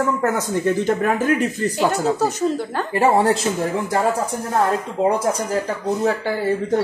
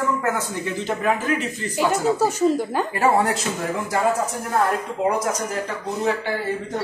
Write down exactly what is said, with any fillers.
এবং প্যানাসোনিক এই দুইটা ব্র্যান্ডেরই ডিপ ফ্রিজ পাচ্ছেন। এটা কিন্তু সুন্দর না, এটা অনেক সুন্দর। এবং যারা চাচ্ছেন যে না আরেকটু বড় চাচ্ছেন যে একটা গরু একটা এর ভিতরে